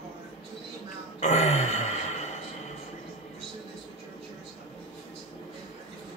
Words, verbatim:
(no speech)